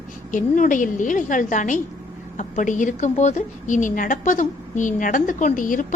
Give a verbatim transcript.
என்னுடைய லீலைகள் தானே. அப்படி இருக்கும்போது இனி நடப்பதும் நீ நடந்து கொண்டு இருப்ப